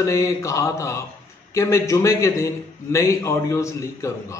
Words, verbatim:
ने कहा था कि मैं जुमे के दिन नई ऑडियोज लीक करूंगा।